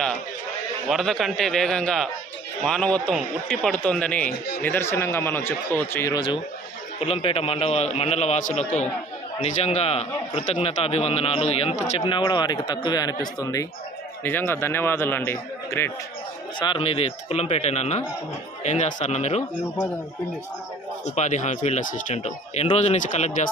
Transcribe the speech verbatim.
వరద కంటే వేగంగా మానవత్వం ఉట్టిపడుతోందని నిదర్శనంగా మనం చెప్పుకోవచ్చు. ఈరోజు పుల్లంపేట మండల మండల వాసులకు నిజంగా కృతజ్ఞతాభివందనాలు. ఎంత చెప్పినా కూడా వారికి తక్కువే అనిపిస్తుంది. నిజంగా ధన్యవాదాలు అండి. Great sir. మీది పుల్లంపేటేనన్నా? ఏం చేస్తారన్నా మీరు? ఉపాధి హామీ ఫీల్డ్ అసిస్టెంట్. ఎన్ని రోజుల నుంచి కలెక్ట్ చేస్తారు?